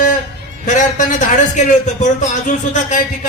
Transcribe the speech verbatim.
खऱ्या अर्थाने धाडस केलं होतं, परंतु अजून सुद्धा काही ठिकाणी